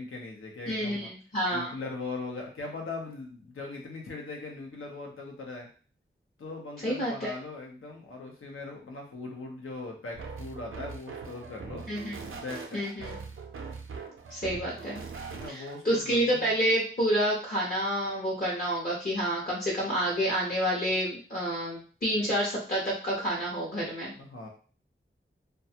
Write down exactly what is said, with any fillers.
के नीचे के एकदम हम्म। हाँ। न्यूक्लियर वॉर होगा, क्या पता अब जब इतनी छिड़ जाए कि न्यूक्लियर वॉर तक उतर जाए। तो सही बंकर बात है। बना लो एकदम, और उसी में अपना फूड वूड जो पैकेट फूड आता है वो स्टोर कर लो। हम्म। बेस्ट है। हम्म। सही बात है। मतलब वो तो उसके लिए तो मतलब पहले पूरा खाना वो करना होगा कि हाँ कम से कम आगे आने वाले आ, तीन चार सप्ताह तक का खाना हो घर में। हाँ